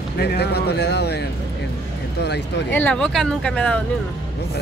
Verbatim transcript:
¿Usted cuánto le ha dado en, en, en toda la historia? En la boca nunca me ha dado ni uno.